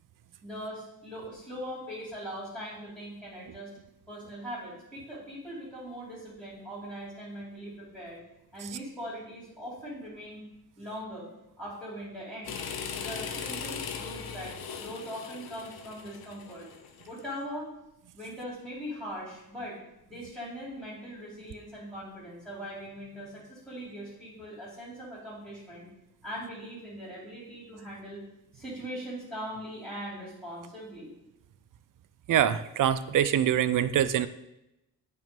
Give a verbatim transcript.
The slow, slower pace allows time to think and adjust personal habits. People, people become more disciplined, organized, and mentally prepared, and these qualities often remain longer after winter ends. The simple truth that growth often comes from discomfort. Ottawa winters may be harsh, but they strengthen mental resilience and confidence. Surviving winter successfully gives people a sense of accomplishment and belief in their ability to handle situations calmly and responsibly. Yeah, transportation during winters in